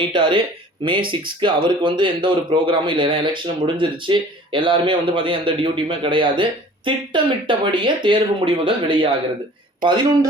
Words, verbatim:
பண்ணிட்டாரு மே சிக்ஸ்க்கு. அவருக்கு வந்து எந்த ஒரு ப்ரோக்ராமும் இல்லை, எலெக்ஷன் முடிஞ்சிருச்சு, எல்லாருமே வந்து பார்த்தீங்கன்னா எந்த டியூட்டியுமே கிடையாது. திட்டமிட்டபடியே தேர்வு முடிவுகள் வெளியாகிறது. பதினொன்று